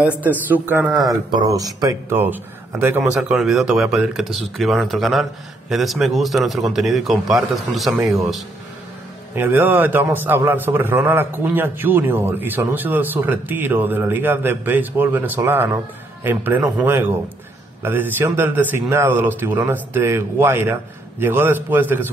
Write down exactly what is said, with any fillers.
Este es su canal Prospectos. Antes de comenzar con el video te voy a pedir que te suscribas a nuestro canal, le des me gusta a nuestro contenido y compartas con tus amigos. En el video de hoy te vamos a hablar sobre Ronald Acuña junior y su anuncio de su retiro de la Liga de Béisbol venezolano en pleno juego. La decisión del designado de los Tiburones de Guaira llegó después de que su